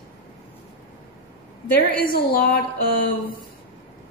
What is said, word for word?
There is a lot of